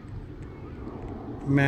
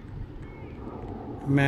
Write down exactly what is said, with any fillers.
मैं